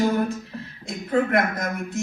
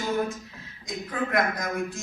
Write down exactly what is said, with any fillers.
A program that we did